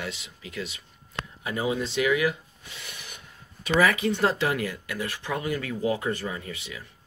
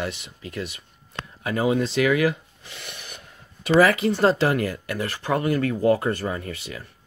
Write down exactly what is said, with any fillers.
guys, because I know in this area, Terrakian's not done yet, and there's probably going to be walkers around here soon.